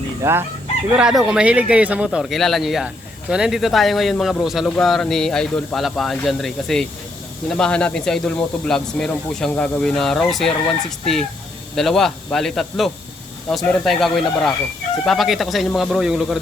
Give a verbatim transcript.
Diba? Sigurado kung mahilig kayo sa motor, kilala nyo yan. So nandito tayo ngayon mga bro sa lugar ni Idol Palapaan John Ray. Kasi sinamahan natin si Idol Motovlogs. Meron po siyang gagawin na Rouser one sixty, dalawa, bali tatlo. Tapos meron tayong gagawin na barako. So papakita ko sa inyo mga bro yung lugar